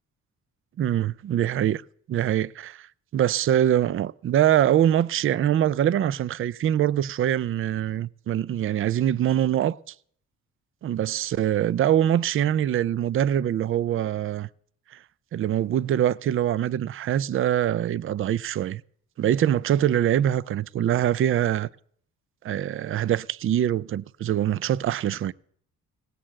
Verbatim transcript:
امم دي حقيقة، دي حقيقة. بس ده ده أول ماتش يعني، هما غالبا عشان خايفين برضو شوية من من- يعني عايزين يضمنوا نقط. بس ده أول ماتش يعني للمدرب اللي هو اللي موجود دلوقتي، اللي هو عماد النحاس ده، يبقى ضعيف شوية. بقية الماتشات اللي لعبها كانت كلها فيها آه، أهداف كتير، وكانت بتبقى ماتشات أحلى شوية.